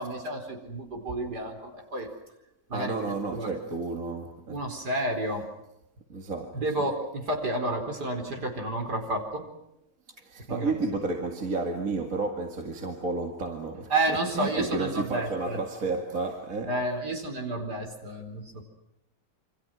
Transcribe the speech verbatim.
mi siamo sui T V dopo di bianco e poi ah no no no certo uno uno serio, esatto. Devo infatti allora questa è una ricerca che non ho ancora fatto. Ma io ti potrei consigliare il mio, però penso che sia un po' lontano. Eh, non so, io sono nel nord-est. Si faccia la trasferta. Eh? Eh, io sono nel nord-est, non so.